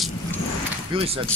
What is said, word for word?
Billy said